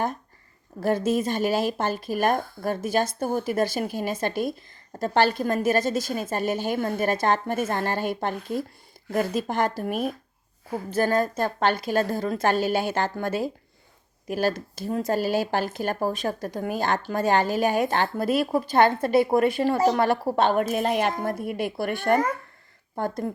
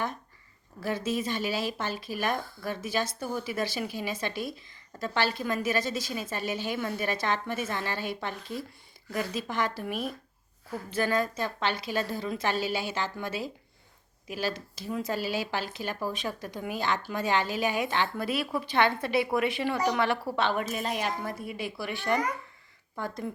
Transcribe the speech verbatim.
गर्दी झालेली आहे. पालखीला गर्दी जास्त होती दर्शन घेण्यासाठी. आता पालखी मंदिराच्या दिशेने चाललेली आहे. मंदिराच्या आतमध्ये जाणार आहे पालखी. गर्दी पहा तुम्ही, खूप जण त्या पालखीला धरून चाललेले आहेत आतमध्ये. तिला घेऊन चाललेले आहे पालखीला, पाहू शकता तुम्ही. आतमध्ये आलेले आहेत. आतमध्येही खूप छानसं डेकोरेशन होतं. मला खूप आवडलेलं आहे आतमध्येही डेकोरेशन. पहा तुम्ही